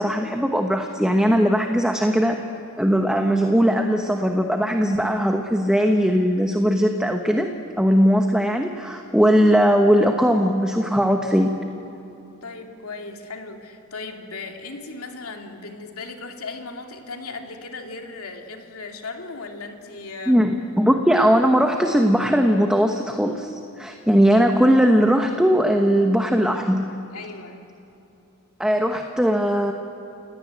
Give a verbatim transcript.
صراحة بحب ابقى براحتي، يعني انا اللي بحجز، عشان كده ببقى مشغولة قبل السفر، ببقى بحجز بقى هروح ازاي السوبر جيت او كده او المواصلة يعني، وال... والاقامة بشوف هقعد فين. طيب كويس حلو. طيب انتي مثلا بالنسبة لك رحتي اي مناطق تانية قبل كده غير غير شرم، ولا انتي مم. بصي، او انا ما روحتش البحر المتوسط خالص، يعني انا كل اللي روحته البحر الاحمر. ايوه. آه، رحت